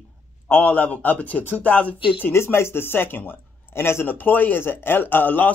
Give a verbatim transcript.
All of them up until two thousand fifteen. This makes the second one. And as an employee, as a, a law